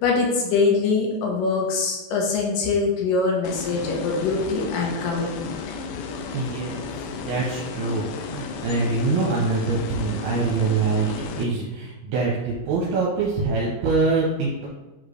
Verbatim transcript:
but its daily uh, works uh, sends a clear message about duty and commitment. Yeah, that's true. And you know, another thing I realized is that the post office help uh, people.